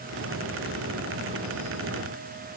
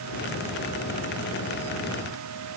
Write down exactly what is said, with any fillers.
(no speech)